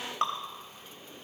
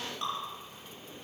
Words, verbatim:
(no speech)